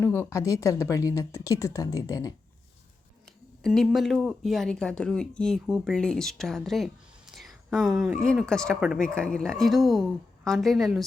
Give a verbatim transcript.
ನಾನು ಅದೇ ಥರದ ಬಳ್ಳಿನ ಕಿತ್ತು ತಂದಿದ್ದೇನೆ. ನಿಮ್ಮಲ್ಲೂ ಯಾರಿಗಾದರೂ ಈ ಹೂ ಬಳ್ಳಿ ಇಷ್ಟ ಆದರೆ ಏನು ಕಷ್ಟಪಡಬೇಕಾಗಿಲ್ಲ. ಇದು ಆನ್ಲೈನಲ್ಲೂ